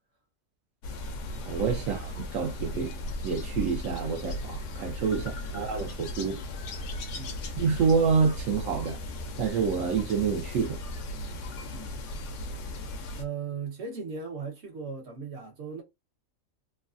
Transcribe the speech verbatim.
我想找机会也去一下渥太华，感受一下加拿大的首都。听说挺好的，但是我一直没有去过。呃，前几年我还去过咱们亚洲